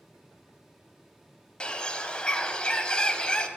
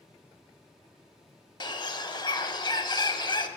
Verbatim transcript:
(no speech)